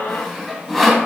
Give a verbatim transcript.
(no speech)